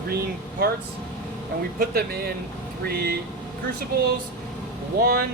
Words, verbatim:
green parts, and we put them in three crucibles. One